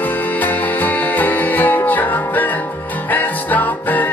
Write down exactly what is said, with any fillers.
(no speech)